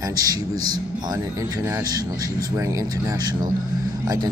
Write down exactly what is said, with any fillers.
and she was on an international, she was wearing international identity.